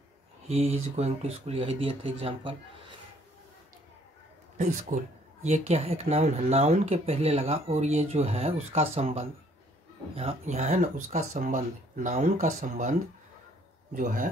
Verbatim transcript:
He is going to school, यही दिया था एग्जाम्पल स्कूल। ये क्या है, एक नाउन है, नाउन के पहले लगा और ये जो है उसका संबंध यहाँ यहाँ है ना, उसका संबंध, नाउन का संबंध जो है